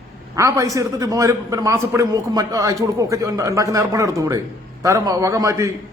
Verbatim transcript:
ആ പൈസ എടുത്തിട്ട് ഇവന്മാര് പിന്നെ മാസപ്പടി മൂക്കും അയച്ചു കൊടുക്കും ഒക്കെ ഉണ്ടാക്കുന്ന ഏർപ്പാടെടുത്തു. ഇവിടെ തരം വക മാറ്റി